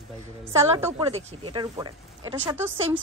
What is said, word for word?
সালোয়ারটা উপরে দেখিয়ে দিই, এটার উপরে এটার সাথেও সেম